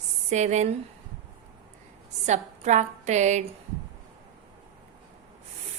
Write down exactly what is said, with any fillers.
seven subtracted